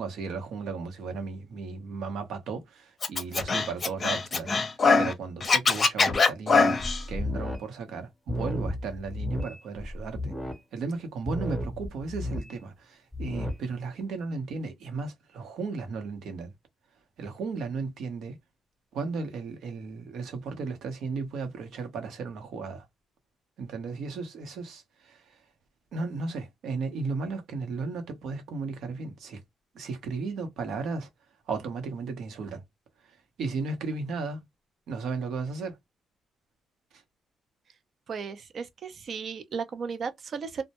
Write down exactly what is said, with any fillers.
a seguir a la jungla como si fuera mi, mi mamá Pato y la sigo para todos lados, claro. Pero cuando sé que voy a llevar esta línea, que hay un dragón por sacar, vuelvo a estar en la línea para poder ayudarte. El tema es que con vos no me preocupo, ese es el tema. Eh, pero la gente no lo entiende, y es más, los junglas no lo entienden. El jungla no entiende cuando el, el, el, el soporte lo está haciendo y puede aprovechar para hacer una jugada. ¿Entendés? Y eso es... Eso es no, no sé. En el, y lo malo es que en el LoL no te podés comunicar bien. Si, si escribís dos palabras, automáticamente te insultan. Y si no escribís nada, no saben lo que vas a hacer. Pues es que sí, la comunidad suele ser